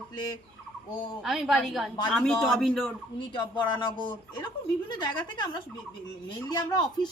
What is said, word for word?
ও আমি বালিগঞ্জ, আমি Tobin road, উনি টপ বরানগর, এরকম বিভিন্ন জায়গা থেকে আমরা মেইনলি আমরা অফিস